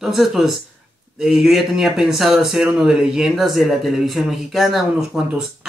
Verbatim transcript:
Entonces, pues, eh, yo ya tenía pensado hacer uno de leyendas de la televisión mexicana, unos cuantos